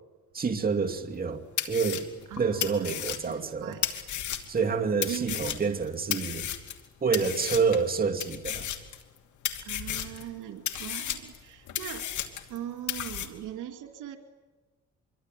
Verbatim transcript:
汽车的使用，因为那个时候美国造车，所以他们的系统变成是为了车而设计的。啊，很怪。那哦，原来是这。